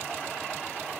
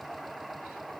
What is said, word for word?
(no speech)